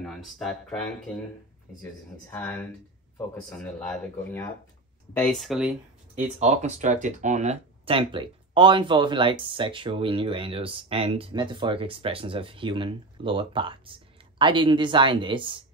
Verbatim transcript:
and start cranking. He's using his hand, focus on the ladder going up. Basically, it's all constructed on a template, all involving like sexual innuendos and metaphoric expressions of human lower parts. I didn't design this,